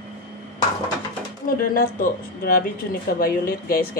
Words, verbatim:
Ano doon na to? Grabe ito ni ka-violet guys.